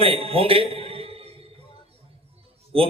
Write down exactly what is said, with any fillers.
होंगे वो